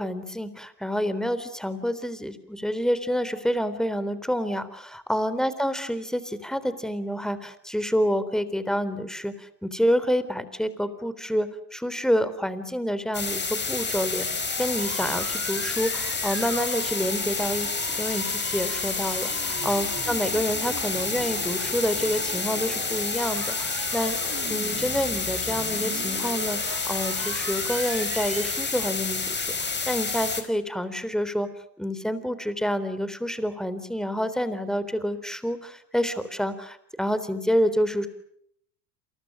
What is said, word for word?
环境，然后也没有去强迫自己，我觉得这些真的是非常非常地重要。呃，那像是一些其他的建议的话，其实我可以给到你的是，你其实可以把这个布置舒适环境的这样的一个步骤连跟你想要去读书，呃，慢慢地去连接到一起。因为你自己也说到了，呃，像每个人他可能愿意读书的这个情况都是不一样的。那，嗯，针对你的这样的一个情况呢，呃，就是更愿意在一个舒适环境里读书。那你下次可以尝试着说，你先布置这样的一个舒适的环境，然后再拿到这个书在手上，然后紧接着就是